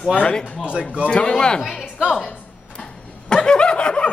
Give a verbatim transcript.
Ready? Just like go. Tell me when. Go.